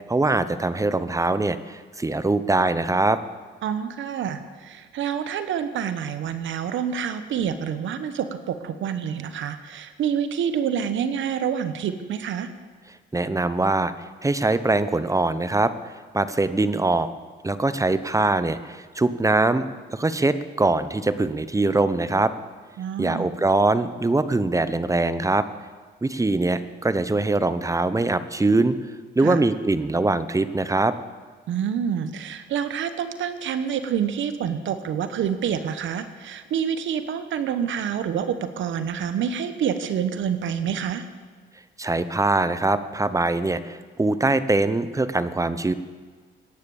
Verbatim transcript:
เพราะว่าอาจจะทำให้รองเท้าเนี่ยเสียรูปได้นะครับ อ๋อค่ะแล้วถ้าเดินป่าหลายวันแล้วรองเท้าเปียกหรือว่ามันสกปรกทุกวันเลยล่ะคะมีวิธีดูแลง่ายๆระหว่างทริปไหมคะแนะนำว่าให้ใช้แปรงขนอ่อนนะครับปัดเศษดินออกแล้วก็ใช้ผ้าเนี่ยชุบน้ำแล้วก็เช็ดก่อนที่จะผึ่งในที่ร่มนะครับอ๋ออย่าอบร้อนหรือว่าผึ่งแดดแรงๆครับวิธีเนี้ยก็จะช่วยให้รองเท้าไม่อับชื้นหรือว่ามีค่ะกลิ่นระหว่างทริปนะครับ อืมแล้วถ้าต้องตั้งแคมป์ในพื้นที่ฝนตกหรือว่าพื้นเปียกล่ะคะมีวิธีป้องกันรองเท้าหรือว่าอุปกรณ์นะคะไม่ให้เปียกชื้นเกินไปไหมคะใช้ผ้านะครับผ้าใบเนี่ยปูใต้เต็นท์เพื่อกันความชื้น